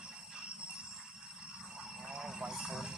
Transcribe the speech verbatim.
Oh, white phone.